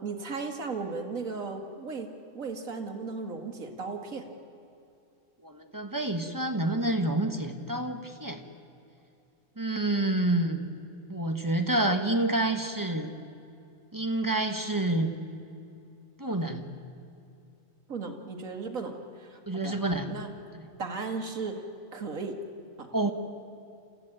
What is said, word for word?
你猜一下我们那个胃胃酸能不能溶解刀片？我们的胃酸能不能溶解刀片？嗯，我觉得应该是，应该是不能，不能，你觉得是不能？我觉得是好的，不能。那对，答案是可以啊。哦，